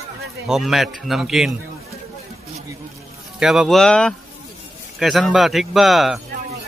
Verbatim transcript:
Homemade नमकीन। क्या बाबुआ, कैसन बा? ठीक बा?